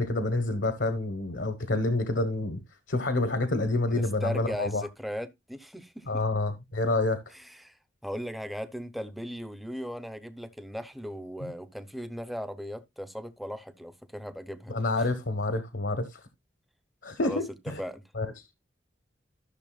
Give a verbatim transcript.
كده بننزل بقى فاهم، او تكلمني كده نشوف حاجه من الحاجات القديمه دي نبقى نعملها نسترجع مع بعض. الذكريات دي. اه ايه رايك؟ هقول لك حاجة، هات انت البلي واليويو وانا هجيب لك النحل و... وكان في دماغي عربيات سابق ولاحق، لو فاكرها بجيبها. انا عارفهم عارفهم عارفهم. خلاص اتفقنا. ماشي.